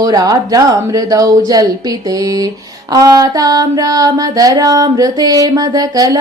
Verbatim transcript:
रामृतौ जल्पिते आतां रामदरामृते मदकला